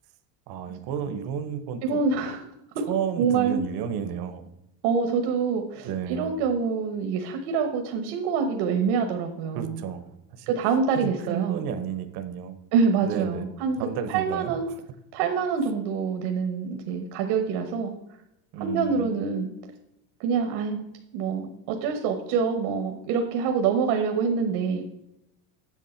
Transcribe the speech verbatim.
아 이거는 이런 건 또 이건 처음 듣는 정말 유형이네요. 어 저도 이런 네. 경우는 이게 사기라고 참 신고하기도 애매하더라고요. 그렇죠. 사실 그다음 달이 크게 됐어요. 큰돈이 아니니깐요. 예 맞아요. 네네. 한 그 다음 달이 팔만 됐나요? 원 팔만 원 정도 되는 이제 가격이라서 음. 한편으로는 그냥 '아이 뭐 어쩔 수 없죠.' 뭐 이렇게 하고 넘어가려고 했는데